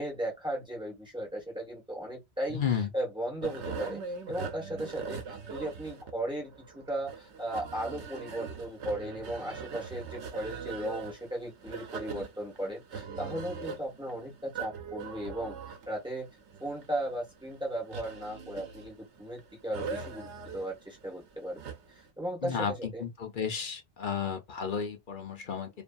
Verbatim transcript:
দেখার যে বে বিষয়টা সেটা কিন্তু অনেকটাই হুম। অ্যা বন্ধ হতে পারে এবং তার সাথে, সাথে যদি আপনি ঘরের কিছুটা আ আলো পরিবর্তন করেন এবং আশেপাশের যে ঘরের যে রং সেটাকে একটু যদি পরিবর্তন করেন, তাহলেও কিন্তু আপনার অনেকটা চাপ কমবে এবং রাতে ফোনটা বা স্ক্রিনটা ব্যবহার না করে আপনি কিন্তু ঘুমের দিকে আরো বেশি গুরুত্ব দেওয়ার চেষ্টা করতে পারবেন এবং তার না, সাথে, আপনি সাথে কিন্তু বেশ আ ভালোই পরামর্শ আমাকে